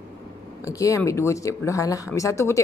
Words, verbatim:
Okey, ambil dua titik puluhan lah. Ambil satu titik